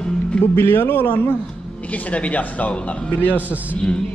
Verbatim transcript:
Bu bilyalı olan mı? İkisi de bilyasız da oğullarım. Bilyasız. Hmm.